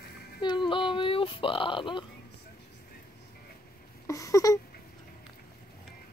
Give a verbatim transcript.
You love your father.